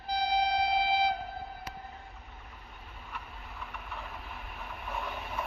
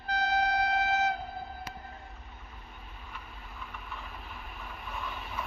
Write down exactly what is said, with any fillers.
(no speech)